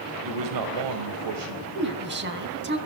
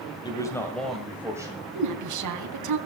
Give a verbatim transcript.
It was not long before she... Not be shy. Tell